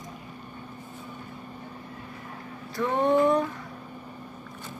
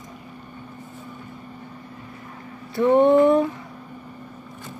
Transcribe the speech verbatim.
two,